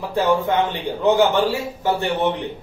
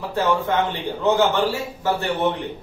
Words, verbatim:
ಮತ್ತೆ ಅವ್ರ ಫ್ಯಾಮಿಲಿಗೆ ರೋಗ ಬರ್ಲಿ ಬರ್ದೇ ಹೋಗ್ಲಿ.